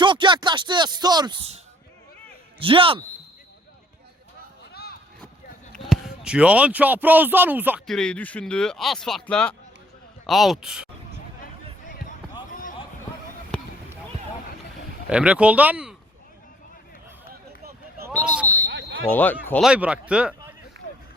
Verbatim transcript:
Çok yaklaştı Storms. Cihan. Cihan çaprazdan uzak direği düşündü. Az farkla out. Emre Kol'dan kolay kolay bıraktı.